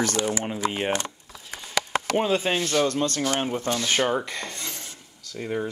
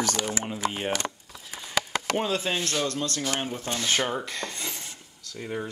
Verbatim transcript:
Here's uh, one of the uh, one of the things I was messing around with on the Shark. See, there's